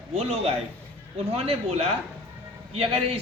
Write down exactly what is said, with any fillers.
वो लोग आए, उन्होंने बोला कि अगर